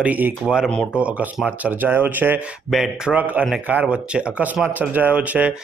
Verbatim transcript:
ફરી એકવાર મોટો અકસ્માત સર્જાયો છે। બે ટ્રક અને કાર વચ્ચે અકસ્માત સર્જાયો છે।